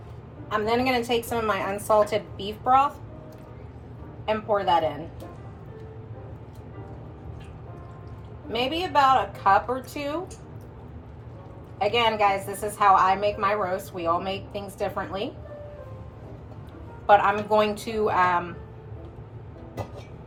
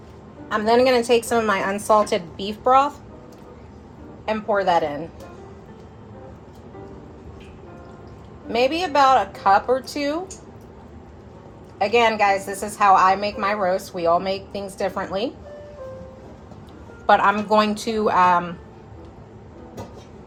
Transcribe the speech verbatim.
I'm then going to take some of my unsalted beef broth and pour that in. Maybe about a cup or two. Again, guys, this is how I make my roast. We all make things differently. But I'm going to um,